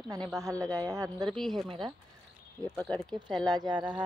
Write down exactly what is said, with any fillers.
मैंने बाहर लगाया है, अंदर भी है मेरा। ये पकड़ के फैला जा रहा